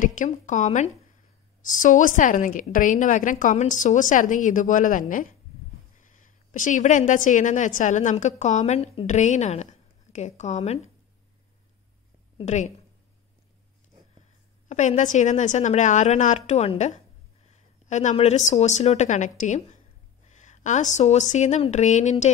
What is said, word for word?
ആയിരിക്കും common source ആയിരുന്നെങ്കിൽ, ഡ്രെയിനിന് പകരം കോമൺ സോഴ്സ് ആയിരുന്നെങ്കിൽ ഇതുപോലെ തന്നെ. പക്ഷേ ഇവിടെ എന്താ ചെയ്യുന്നതെന്ന് വെച്ചാൽ നമുക്ക് കോമൺ ഡ്രെയിൻ ആണ്. Okay, common drain. അപ്പോൾ എന്താ ചെയ്യുന്നതെന്ന് വെച്ചാൽ നമ്മുടെ ആർ വൺ ആർ ടു ഉണ്ട്, അത് നമ്മളൊരു സോഴ്സിലോട്ട് കണക്ട് ചെയ്യും. ആ സോഴ്സിൽ നിന്നും ഡ്രെയിനിൻ്റെ